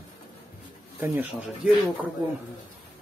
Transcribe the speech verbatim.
Конечно же, дерево кругом.